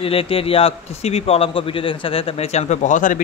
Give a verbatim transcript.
related या किसी भी प्रॉब्लम को वीडियो देखना चाहते हैं तो मेरे चैनल पे बहुत सारे